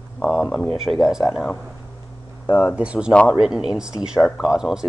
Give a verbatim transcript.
Um, I'm going to show you guys that now. Uh, this was not written in C Sharp Cosmos. It